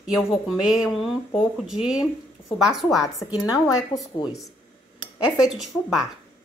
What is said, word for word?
E eu vou comer um pouco de fubá suado. Isso aqui não é cuscuz. É feito de fubá.